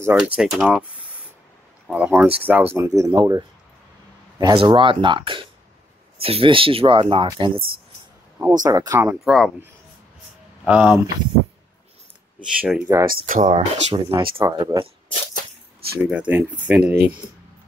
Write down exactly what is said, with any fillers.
It's already taken off all the harness because I was going to do the motor. It has a rod knock. It's a vicious rod knock, and it's almost like a common problem. Um, just show you guys the car. It's a really nice car, but so we got the Infiniti